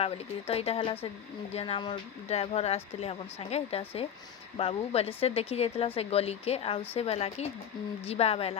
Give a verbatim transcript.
बोलिकी तो यहाँ है से जेन आम ड्राइवर आसते अपन संगे इटा से बाबू बोले से देखी जाता से गली के आउ से बेला कि जीवा बेला